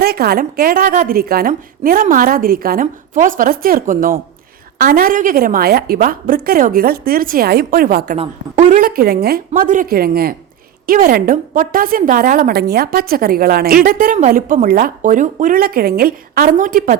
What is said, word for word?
കാലം കേടാകാതിരിക്കാനും നിറം മാറാതിരിക്കാനും ഫോസ്ഫറസ് ചേർക്കുന്നു. അനാരോഗ്യകരമായ ഇവ വൃക്കരോഗികൾ തീർച്ചയായും ഒഴിവാക്കണം. ഉരുളക്കിഴങ്ങ്, മധുരക്കിഴങ്ങ് ഇവ രണ്ടും പൊട്ടാസ്യം ധാരാളമടങ്ങിയ പച്ചക്കറികളാണ്. ഇടത്തരം വലുപ്പമുള്ള ഒരു ഉരുളക്കിഴങ്ങിൽ അറുന്നൂറ്റി പതിനഞ്ച്